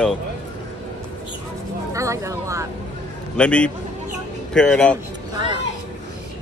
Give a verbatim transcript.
I like that a lot. Let me pair it up.